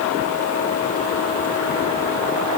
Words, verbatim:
(no speech)